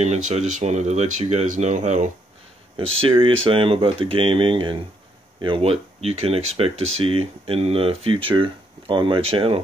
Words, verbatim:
So I just wanted to let you guys know how you know, serious I am about the gaming and you know what you can expect to see in the future on my channel.